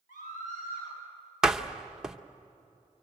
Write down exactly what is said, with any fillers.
(no speech)